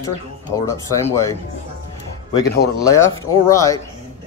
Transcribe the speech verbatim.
Hold it up same way. We can hold it left or right.